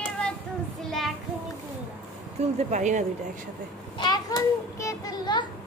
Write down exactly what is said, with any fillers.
তুলতে পারি না দুইটা একসাথে। এখন কে তুললো?